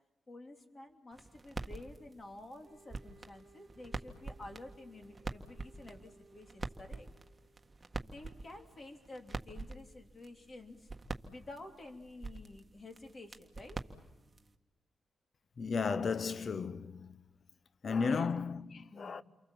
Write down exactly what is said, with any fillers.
Policemen must be brave in all the circumstances. They should be alert in every, every each and every situation. Correct. They can face the dangerous situations without any hesitation, right? Yeah, that's true. And you know, Yeah.